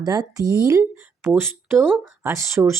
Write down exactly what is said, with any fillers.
আদা, তিল, পোস্ত আর সর্ষে